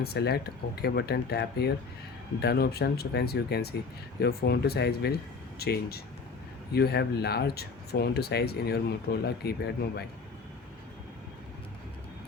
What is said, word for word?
select OK button, tap here done option. So friends, you can see your font size will change. You have large font size in your Motorola keypad mobile.